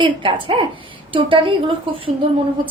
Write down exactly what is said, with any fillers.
এর কাজ, হ্যাঁ টোটালি এগুলো খুব সুন্দর মনে হচ্ছে।